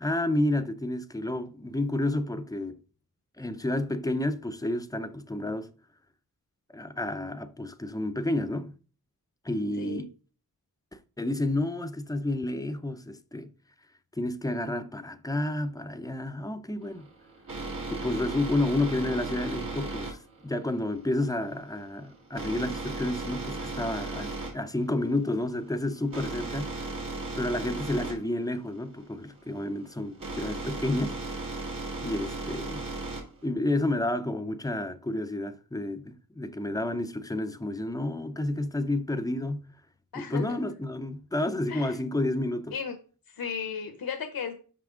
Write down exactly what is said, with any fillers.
Ah, mira, te tienes que, lo bien curioso porque en ciudades pequeñas, pues ellos están acostumbrados a, a, a, pues que son pequeñas, ¿no? Sí. Y te dicen, no, es que estás bien lejos, este, tienes que agarrar para acá, para allá. Ah, ok, bueno. Y pues resulta, uno, uno que viene de la Ciudad de México, pues ya cuando empiezas a, a, a seguir las instrucciones, dices, no, pues que estaba a, a cinco minutos, ¿no? Se te hace súper cerca, pero a la gente se le hace bien lejos, ¿no? Porque, porque obviamente son ciudades pequeñas y este, y eso me daba como mucha curiosidad de, de- de que me daban instrucciones como diciendo, no, casi que estás bien perdido. Y pues no, no, no, estabas así como a cinco o diez minutos. Y sí, fíjate que